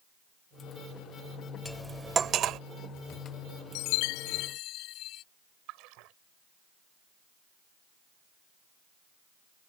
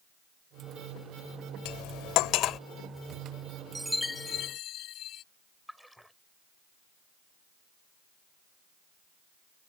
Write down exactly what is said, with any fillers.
(no speech)